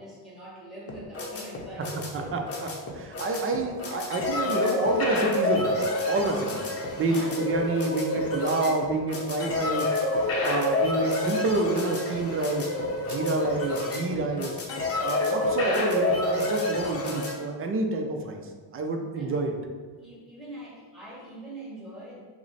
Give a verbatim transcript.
just cannot live without her. I, I, I think all the recipes are nice. All the recipes. Be it biryani, be it pulao, be it fried rice, uh, be it simple, you know, steamed rice, jeera rice, ghee rice, uh, whatsoever. I just want to eat uh, any type of rice. I would enjoy it.